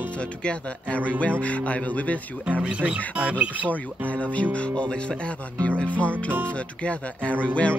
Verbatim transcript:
Together everywhere, I will be with you, everything I will do for you, I love you, always, forever, near and far, closer together everywhere.